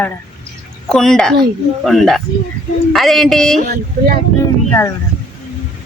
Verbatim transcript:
కుండ కుండ అదేంటి